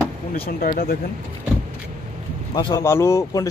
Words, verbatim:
কন্ডিশনটা এটা দেখেন, মাশাআল্লাহ ভালো কন্ডিশন।